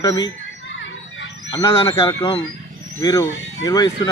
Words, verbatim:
కూటమి అన్నదాన కార్యక్రమం వీరు నిర్వహిస్తున్నారు.